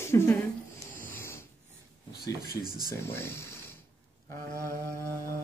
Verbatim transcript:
We'll see if she's the same way. Uh...